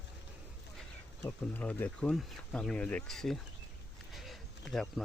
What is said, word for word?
আপনারাও দেখুন, আমিও দেখছি। আপনার